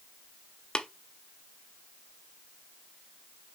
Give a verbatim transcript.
(no speech)